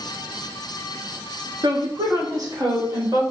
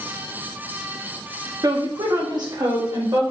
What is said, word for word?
So if you put on his coat and buckle